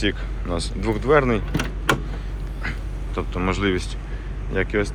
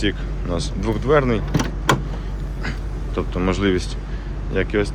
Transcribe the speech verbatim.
У нас двохдверний, тобто можливість як і ось